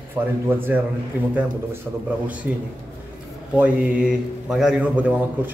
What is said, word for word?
fare il due a zero nel primo tempo dove è stato bravo Orsini, poi magari noi potevamo accorciare